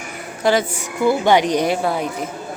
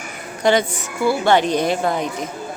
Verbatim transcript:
खरंच खूप भारी आहे बा इथे.